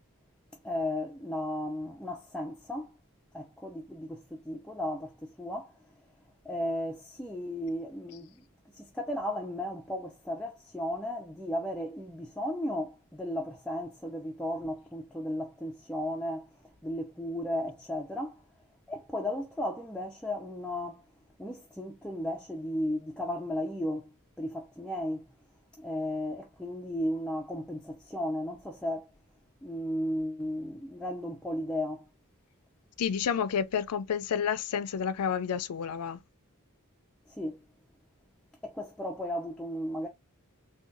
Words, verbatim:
eh, la- un'assenza, ecco, di, di questo tipo da parte sua, eh, si, mh, si scatenava in me un po' questa reazione di avere il bisogno della presenza, del ritorno appunto dell'attenzione, delle cure, eccetera, e poi dall'altro lato invece una- un istinto invece di, di cavarmela io per i fatti miei, eh, e quindi una compensazione. Non so se mh, rendo un po' l'idea. Sì, diciamo che per compensare l'assenza te la cavavi da sola, va. Sì, e questo però poi ha avuto un, magari